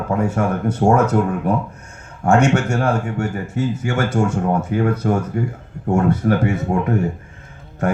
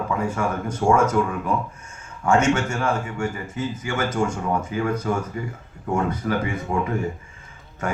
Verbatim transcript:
பழைய சாதம் இருக்கும், சோளச்சோறு இருக்கும். ஆதிபத்தியம்னா அதுக்கு தீ சீவச்சோறு சொல்லுவாங்க. சீவச்சோறுக்கு ஒரு சின்ன பீஸ் போட்டு